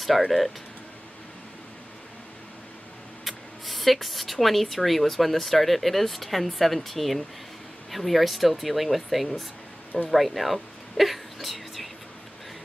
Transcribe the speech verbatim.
start it. six twenty-three was when this started. It is ten seventeen, and we are still dealing with things right now. Two, three, four.